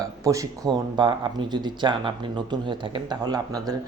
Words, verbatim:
প্রশিক্ষণ বা আপনি যদি চান, আপনি নতুন হয়ে থাকেন, তাহলে আপনাদের